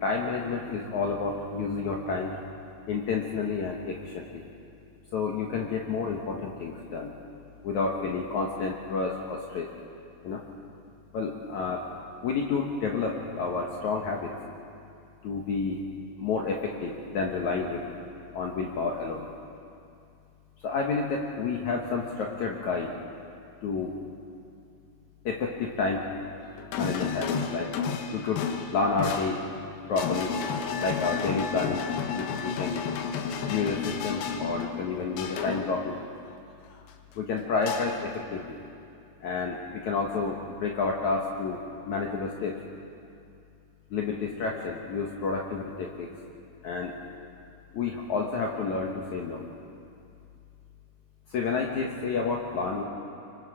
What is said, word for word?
Time management is all about using your time intentionally and efficiently. So you can get more important things done without feeling constant rush or stress. You know, well, uh, we need to develop our strong habits to be more effective than relying on willpower alone. So I believe that we have some structured guide to effective time management habits. Like we could plan our day properly, like our daily planning. We can use a system or we can even use a time block. We can prioritize effectively and we can also break our tasks to manageable steps, limit distraction, use productivity techniques, and we also have to learn to say no. So when I just say about planning,